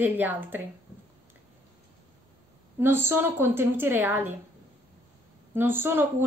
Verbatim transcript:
degli altri. Non sono contenuti reali, non sono